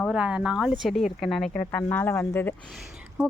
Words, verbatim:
ஒரு நாலு செடி இருக்குன்னு நினைக்கிறேன் தன்னால் வந்தது.